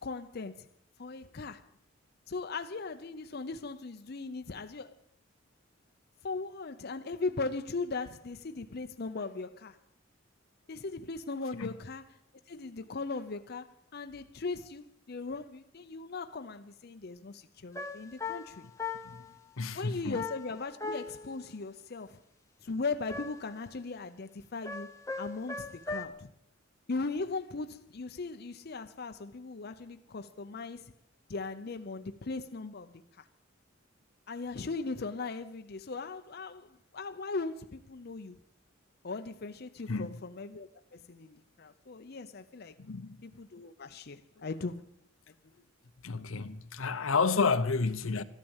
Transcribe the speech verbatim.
content for a car. So as you are doing this one, this one too is doing it as you for what? And everybody through that, they see the plate number of your car. They see the plate number of your car, they see the, the color of your car, and they trace you, they rob you. Then you will not come and be saying there's no security in the country. When you yourself, you have actually exposed yourself to whereby people can actually identify you amongst the crowd. You will even put, you see, you see as far as some people will actually customize their name on the place number of the car. And you are showing it online every day. So how, how, how, why won't people know you or differentiate you from, from every other person in the crowd? So yes, I feel like people do overshare. I do. I do. Okay. I, I also agree with you that